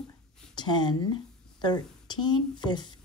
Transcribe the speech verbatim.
ten, thirteen, fifteen.